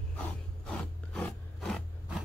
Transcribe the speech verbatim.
(no speech)